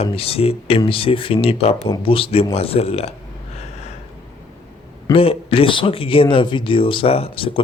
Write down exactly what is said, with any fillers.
monsieur, et monsieur finit par prendre bourse demoiselle là. Mais les sons qui gagnent dans la vidéo, ça, c'est